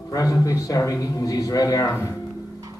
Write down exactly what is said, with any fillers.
presently serving in the Israeli army.